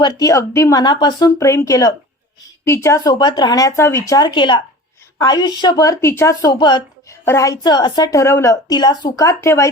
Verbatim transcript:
वरती अगदी मनापासून प्रेम केलं, तिच्या सोबत राहण्याचा विचार केला, आयुष्यभर तिच्या सोबत राहायचं असं ठरवलं, तिला सुखात ठेवायचं